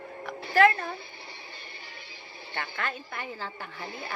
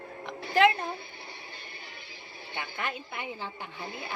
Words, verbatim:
After nun, kakain tayo ng tanghalian.